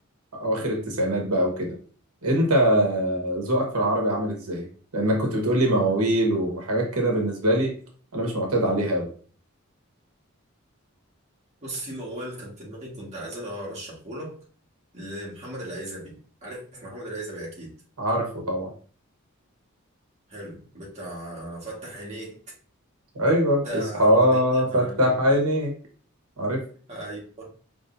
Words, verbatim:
اواخر التسعينات بقى وكده. انت ذوقك في العربي عامل ازاي؟ لانك كنت بتقول لي مواويل وحاجات كده، بالنسبه لي انا مش معتاد عليها قوي. بص، في موال كان في دماغي كنت عايز ارشحه لك، لمحمد العزبي. عارف محمد العزبي اكيد؟ عارفه طبعا. حلو، بتاع فتح عينيك. ايوه، ده اصحى فتح عظيم. عينيك. عارف. ايوه،